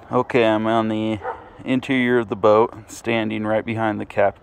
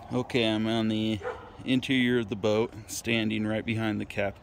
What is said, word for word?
Okay, I'm on the interior of the boat, standing right behind the captain.